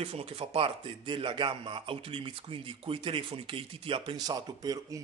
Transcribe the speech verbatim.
telefono che fa parte della gamma Outlimits, quindi quei telefoni che I T T ha pensato per un